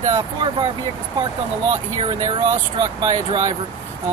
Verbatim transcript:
Uh, four of our vehicles parked on the lot here, and they were all struck by a driver.